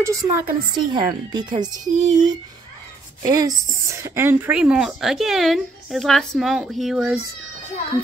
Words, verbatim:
we're just not going to see him because he is in pre-molt again. His last molt, he was